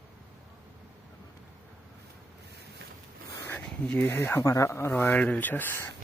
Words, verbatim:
ये है हमारा रॉयल डिलीशियस।